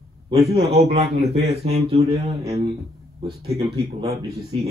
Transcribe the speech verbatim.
Well, if you were in O Block when the feds came through there and was picking people up, did you see